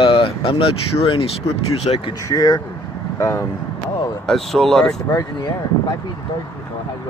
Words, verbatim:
Uh, I'm not sure any scriptures I could share. Um, oh, I saw a lot bird, of the birds in the air. If I feed the birds, how do you